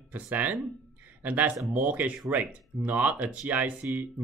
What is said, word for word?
percent, and that's a mortgage rate, not a G I C